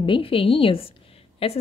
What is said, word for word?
bem feinhos, essas